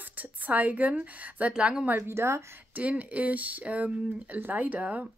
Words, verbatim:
zeigen, seit langem mal wieder, den ich ähm, leider